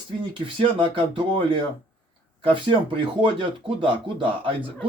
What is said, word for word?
Родственники все на контроле, ко всем приходят. Куда? Куда?